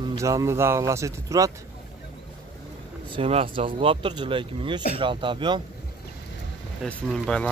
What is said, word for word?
Жанында дағы Ласети тұрады. Семақсы жазғылап тұр, жылы екі мың үш, жиырма алты объем. Есінен байланып.